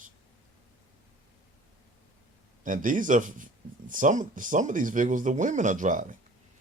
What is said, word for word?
And these are some some of these vehicles the women are driving.